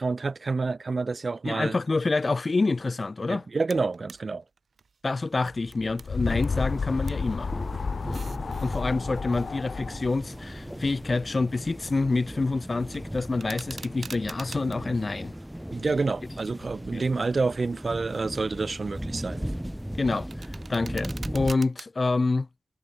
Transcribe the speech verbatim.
Account hat, kann man, kann man das ja auch mal... Ja, einfach nur vielleicht auch für ihn interessant, oder? Ja, genau, ganz genau. Da, so dachte ich mir. Und Nein sagen kann man ja immer. Und vor allem sollte man die Reflexionsfähigkeit schon besitzen mit fünfundzwanzig, dass man weiß, es gibt nicht nur Ja, sondern auch ein Nein. Ja, genau. Also in dem Alter auf jeden Fall äh, sollte das schon möglich sein. Genau, danke. Und ähm,